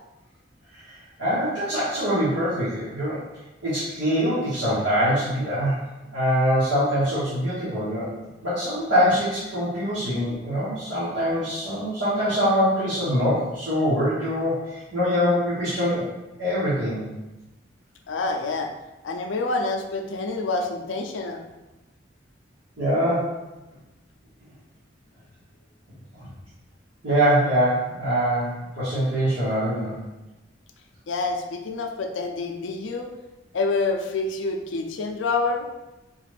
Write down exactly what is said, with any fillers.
Uh, that's actually perfect. You know, it's chaotic sometimes, uh, and sometimes also beautiful. You know. But sometimes it's confusing. You know, sometimes um, sometimes someone plays a note so word you you know you question everything. Ah, yeah. And everyone else pretended it was intentional. Yeah, yeah, yeah. Uh, concentration. You know. Yeah, speaking of pretending, did you ever fix your kitchen drawer?